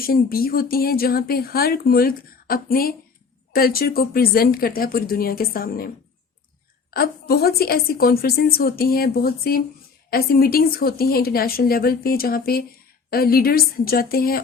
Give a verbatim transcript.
B होती हैं जहाँ पे हर मुल्क अपने कल्चर को प्रेजेंट करता है पूरी दुनिया के सामने। अब बहुत सी ऐसी कॉन्फ्रेंसेस होती हैं, बहुत सी ऐसी मीटिंग्स होती हैं इंटरनेशनल लेवल पे जहाँ पे लीडर्स जाते हैं